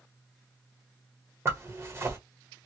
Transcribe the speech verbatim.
(no speech)